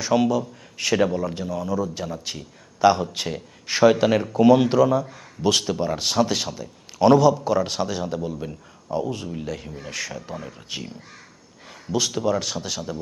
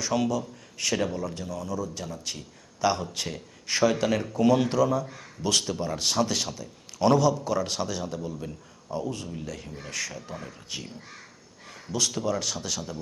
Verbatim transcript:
সম্ভব সেটা বলার জন্য অনুরোধ জানাচ্ছি। তা হচ্ছে শয়তানের কুমন্ত্রণা বুঝতে পারার সাথে সাথে, অনুভব করার সাথে সাথে বলবেন আউযু বিল্লাহি মিনাশ শাইতানির রাজিম। বুঝতে পারার সাথে সাথে